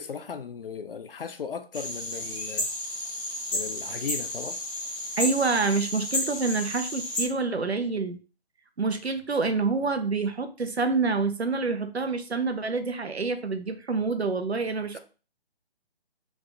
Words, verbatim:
بصراحة إنه يبقى الحشو أكتر من ال من العجينة طبعًا. أيوه، مش مشكلته في إن الحشو كتير والّا قليل، مشكلته إن هو بيحط سمنة والسمنة اللي بيحطها مش سمنة بلدي حقيقية، فبتجيب حموضة والله أنا مش